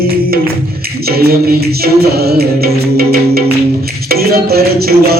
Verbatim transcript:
జయమిచ్చువాడు స్థిరపరచువాడు